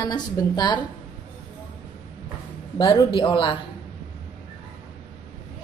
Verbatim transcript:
Panas sebentar, baru diolah.